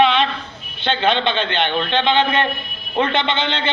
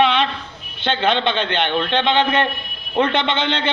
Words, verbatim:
आठ से घर बगत गए, उल्टे बगत गए, उल्टे बगलने के